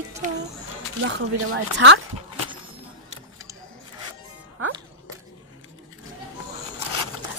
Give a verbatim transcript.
Machen wir wieder mal Tag. Ha?